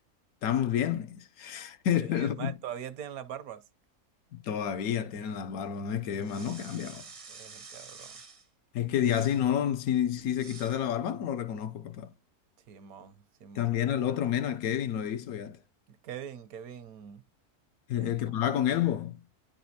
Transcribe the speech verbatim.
Estamos bien. Mae, todavía tienen las barbas. Todavía tienen las barbas, no es que más no cambia. ¿Va? Eh, cabrón. Es que ya si no, si, si se quitase la barba, no lo reconozco, capaz. Simón, Simón. También el otro men, al Kevin, lo hizo, ya. El, Kevin, Kevin. el que paga con él, bo.